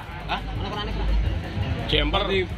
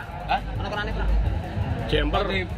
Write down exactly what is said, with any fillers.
Hah? Mana korannya, Pak? Jemper.